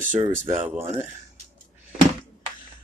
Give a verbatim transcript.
service valve on it.